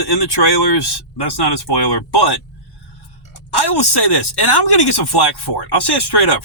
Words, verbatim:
in the trailers. That's not a spoiler, but I will say this, and I'm going to get some flack for it. I'll say it straight up.